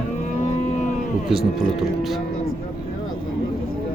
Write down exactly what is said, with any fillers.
Bu kız ne pula turibdi?